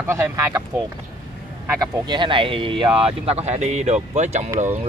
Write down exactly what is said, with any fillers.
có thêm hai cặp phuộc hai cặp phuộc như thế này thì uh, chúng ta có thể đi được với trọng lượng